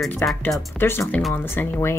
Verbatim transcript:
It's backed up. There's nothing on this anyway.